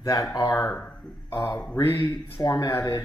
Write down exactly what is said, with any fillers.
that are uh, reformatted